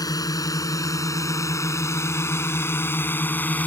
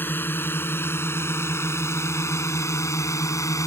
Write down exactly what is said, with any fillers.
(no speech)